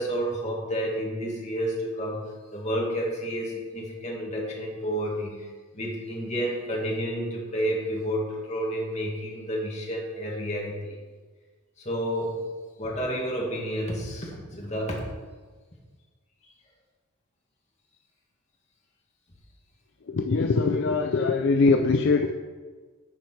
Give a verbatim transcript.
all hope that in these years to come, the world can see a significant reduction in poverty, with India continuing to play a pivotal role in making the vision a reality. So, what are your opinions, Siddharth? Yes, Abhiraj, I really appreciate